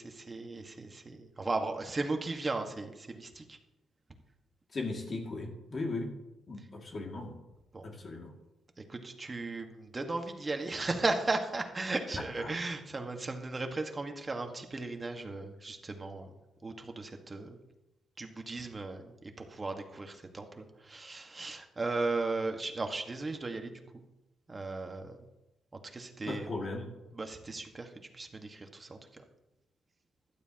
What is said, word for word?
C'est, c'est, c'est, c'est- Enfin, bon, c'est le mot qui vient, c'est, c'est mystique. C'est mystique, oui. Oui, oui. Absolument. Bon, Absolument. écoute, tu me donnes envie d'y aller. Je- ça me, ça me donnerait presque envie de faire un petit pèlerinage, euh, justement, euh, autour de cette, euh, du bouddhisme euh, et pour pouvoir découvrir ces temples. Euh, je- alors, je suis désolé, je dois y aller du coup. Euh, En tout cas, Pas de c'était problème. bah, c'était super que tu puisses me décrire tout ça, en tout cas.